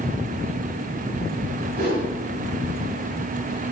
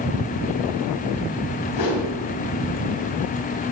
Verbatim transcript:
(no speech)